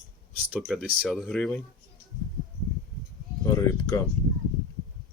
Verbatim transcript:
сто п'ятдесят гривень. Рибка